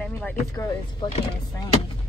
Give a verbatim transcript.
I mean, like, this girl is fucking insane.